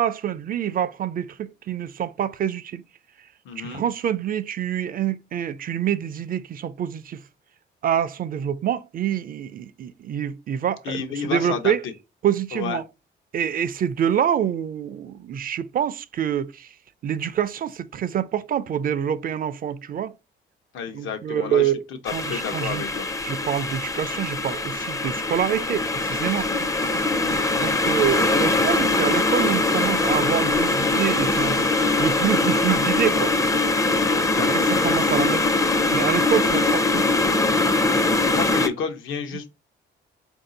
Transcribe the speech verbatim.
soin de lui, il va apprendre des trucs qui ne sont pas très utiles. Tu Mhm. prends soin de lui, tu, in- in- tu lui mets des idées qui sont positives à son développement, il, il- il- il- il va euh, Il, se il va développer s'adapter. Ouais. positivement. Et, et c'est de là où je pense que l'éducation, c'est très important pour développer un enfant, tu vois. Donc, Exactement. Là, je euh, suis tout à quand fait je, quand d'accord je, avec toi. je parle d'éducation, je parle aussi de scolarité, précisément. Donc, euh, à l'école, c'est à l'école où on commence à avoir des idées, et puis le plus, le plus d'idées, quoi. Après, ça commence à la maison. Mais à l'école, c'est important. Je crois que l'école vient juste